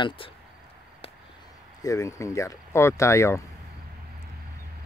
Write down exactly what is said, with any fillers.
Jövünk mindjárt Altállyal.